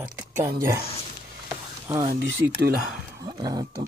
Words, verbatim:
tekan je. Ha, di situlah ha,